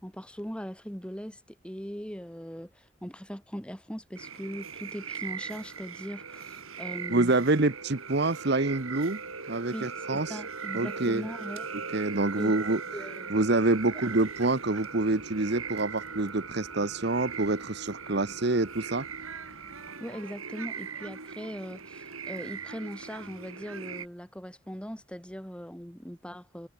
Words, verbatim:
On part souvent à l'Afrique de l'Est et euh, on préfère prendre Air France parce que tout est pris en charge, c'est-à-dire... Euh, Vous avez les petits points Flying Blue avec oui, Air France? Ça, ok, ouais. Ok, donc vous, vous, vous avez beaucoup de points que vous pouvez utiliser pour avoir plus de prestations, pour être surclassé et tout ça? Oui, exactement. Et puis après, euh, euh, ils prennent en charge, on va dire, le, la correspondance, c'est-à-dire euh, on, on part euh,